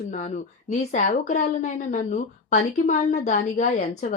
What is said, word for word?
నీ సేవకురాలనైన నన్ను పనికి మాలిన దానిగా ఎంచవద్దు.